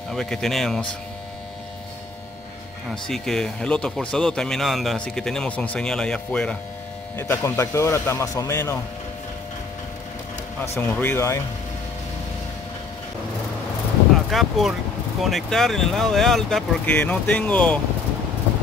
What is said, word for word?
A ver qué tenemos. Así que el otro forzador también anda, así que tenemos un señal allá afuera. Esta contactadora está más o menos, hace un ruido ahí. Acá por conectar en el lado de alta, porque no tengo